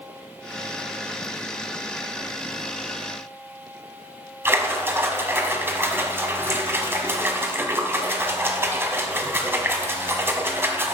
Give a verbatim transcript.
(no speech)